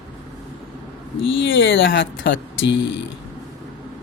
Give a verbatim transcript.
ये रहा थर्टी।